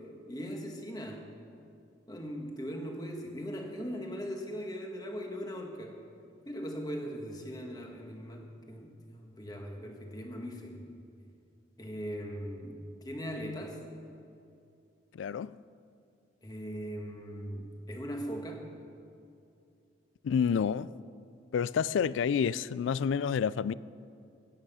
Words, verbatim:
Y es asesina. Un tiburón no puede ser. Es, una, es un animal asesino que vive en el agua y no una orca. ¿Qué otra cosa puede ser asesina en el, en el mar? Que, pues ya, vale, perfecto. Y es mamífero. Eh, ¿Tiene aletas? Claro. Eh, ¿Es una foca? No, pero está cerca ahí, es más o menos de la familia.